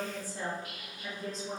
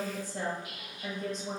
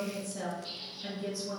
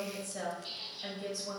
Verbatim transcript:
and gives one